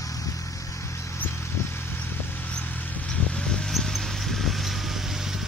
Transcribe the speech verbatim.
(no speech)